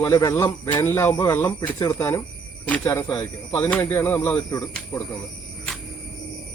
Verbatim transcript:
അതുപോലെ വെള്ളം വേനലാകുമ്പോൾ വെള്ളം പിടിച്ചു നിർത്താനും ഉമിച്ചാരം സഹായിക്കും. അപ്പോൾ അതിനു വേണ്ടിയാണ് നമ്മൾ അതിട്ട് കൊടുക്കുന്നത്.